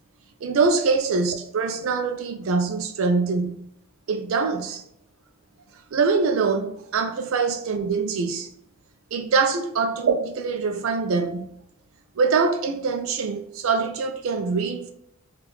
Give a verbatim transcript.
In those cases, personality doesn't strengthen, it dulls. Living alone amplifies tendencies, it doesn't automatically refine them. Without intention, solitude can reinforce